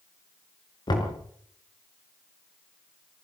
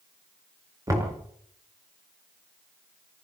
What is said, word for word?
(no speech)